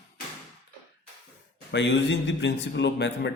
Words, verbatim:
By using the principle of mathematics